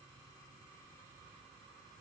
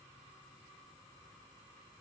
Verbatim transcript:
(no speech)